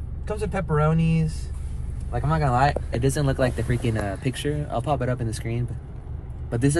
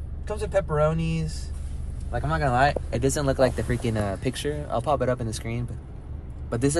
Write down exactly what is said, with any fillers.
It comes with pepperonis. Like, I'm not gonna lie, it doesn't look like the freaking uh, picture. I'll pop it up in the screen, but, but this